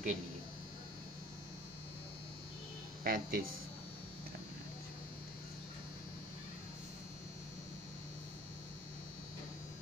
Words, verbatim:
के लिए पैंतीस,